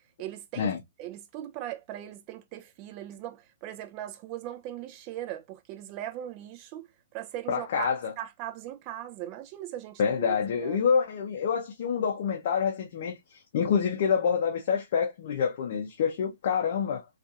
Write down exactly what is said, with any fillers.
Eles têm, É. eles tudo pra pra eles tem que ter fila, eles não, por exemplo, nas ruas não tem lixeira, porque eles levam lixo para serem Pra jogados, casa. descartados em casa. Imagina se a gente não Verdade. Eu, conseguir. eu, eu assisti um documentário recentemente, inclusive que ele abordava esse aspecto dos japoneses, que eu achei, caramba,